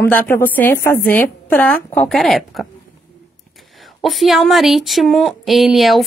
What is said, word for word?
Então, dá pra você fazer pra qualquer época. O fiel marítimo, ele é o